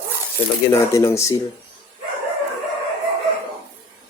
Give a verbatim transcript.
So, lagyan natin ng seal.